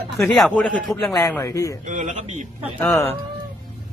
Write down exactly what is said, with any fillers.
คือที่อยากพูดก็คือทุบแรงๆหน่อยพี่เออแล้วก็บีบเออ